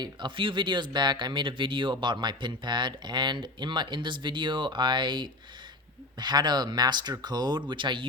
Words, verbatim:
A few videos back I made a video about my pin pad, and in my in this video I had a master code which I